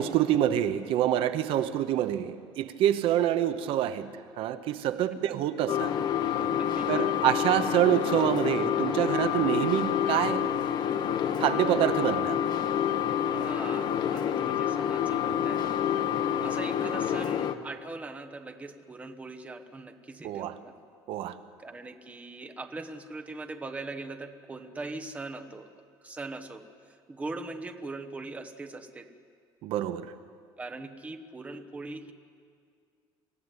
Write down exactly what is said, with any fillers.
संस्कृतीमध्ये किंवा मराठी संस्कृतीमध्ये इतके सण आणि उत्सव आहेत हां, की सतत ते होत असतात. तर अशा सण उत्सवामध्ये तुमच्या घरात नेहमी काय खाद्यपदार्थ बनतात? हां, आता तुम्ही जे सणाचं बोलताय, असा एखादा सण आठवला ना, तर लगेच पुरणपोळीची आठवण नक्कीच येते वाह! मला. वाह! कारण आहे की आपल्या संस्कृतीमध्ये बघायला गेलं तर कोणताही सण असो सण असो, गोड म्हणजे पुरणपोळी असतेच असते. बरोबर. कारण की पुरणपोळी